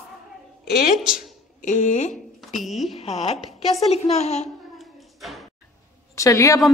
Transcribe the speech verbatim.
H A T hat कैसे लिखना है? चलिए अब हम